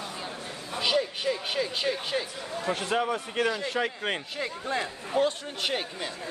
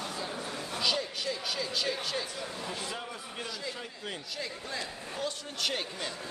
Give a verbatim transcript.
Shake, shake, shake, shake, shake. Push yourself as you get in. Shake, Glenn. Shake, Glenn. Posture and shake, man.